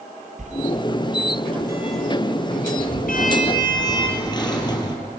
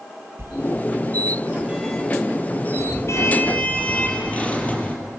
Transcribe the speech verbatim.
(no speech)